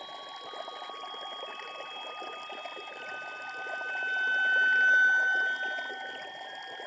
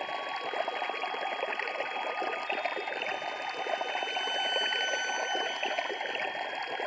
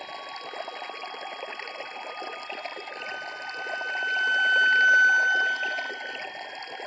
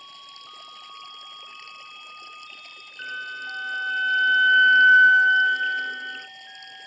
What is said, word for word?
(no speech)